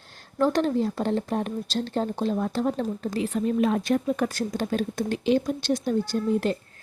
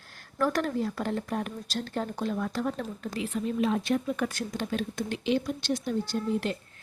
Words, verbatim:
నూతన వ్యాపారాలు ప్రారంభించడానికి అనుకూల వాతావరణం ఉంటుంది. ఈ సమయంలో ఆధ్యాత్మిక చింతన పెరుగుతుంది. ఏ పని చేసినా విజయం మీదే.